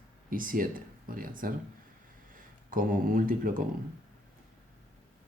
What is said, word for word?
y siete podrían ser como múltiplo común.